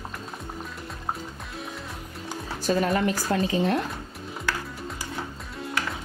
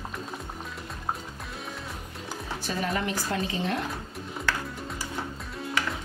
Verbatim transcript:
So இதை நல்லா mix பண்ணிக்கோங்க.